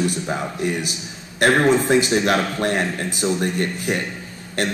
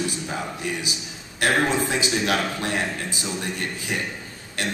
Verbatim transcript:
is about is everyone thinks they've got a plan until they get hit.